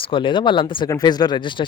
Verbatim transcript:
తీసుకోలేదో వాళ్ళంతా సెకండ్ ఫేజ్లో రిజిస్ట్రేషన్